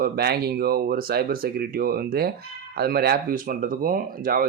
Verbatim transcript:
ஒரு பேங்கிங்கோ ஒரு சைபர் செக்யூரிட்டியோ வந்து அது மாதிரி ஆப் யூஸ் பண்ணுறதுக்கும் ஜாவா